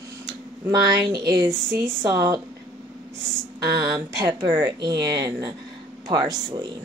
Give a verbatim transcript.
Mine is sea salt, um, pepper, and parsley.